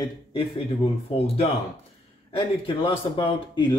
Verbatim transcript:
if it will fall down. And it can last about eleven